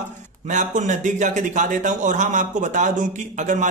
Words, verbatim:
मैं आपको नजदीक जाके दिखा देता हूं। और हाँ, मैं आपको बता दूं कि अगर